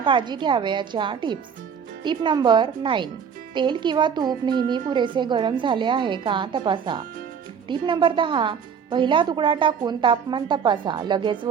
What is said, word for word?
काळजी घ्यावयाच्या tips. Tip number nine. तेल किंवा तूप नेहमी पुरेसे गरम झाले आहे का तपासा. टिप नंबर दहा. पहिला तुकडा टाकून तापमान तपासा. लगेच